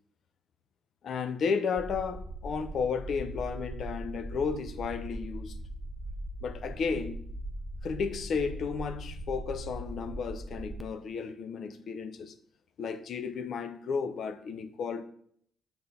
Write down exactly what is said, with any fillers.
And their data on poverty, employment, and uh, growth is widely used. But again, critics say too much focus on numbers can ignore real human experiences. Like G D P might grow, but inequality